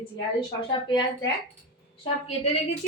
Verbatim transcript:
আর শসা পেঁয়াজ দেখ সব কেটে রেখেছি